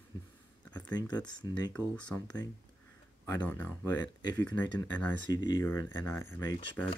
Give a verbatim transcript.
I think that's nickel something. I don't know, but if you connect an N I C D or an N I M H badge,